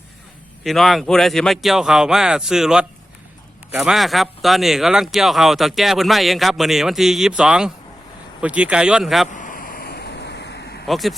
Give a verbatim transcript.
พี่น้องผู้ใดสิมาเกี่ยวเขามาซื้อรถกลับมาครับตอนนี้กำลังเกี่ยวเขาต่อแก้เพิ่นมาเองครับมื้อนี้วันที่ยี่สิบสองพฤศจิกายนครับหกสิบ